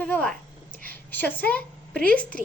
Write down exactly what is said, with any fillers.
Що це пристрій